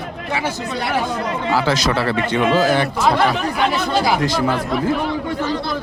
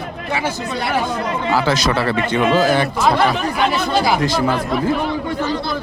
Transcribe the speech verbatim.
আঠাশশো টাকা বিক্রি হলো এক ছটা দেশি মাছগুলি।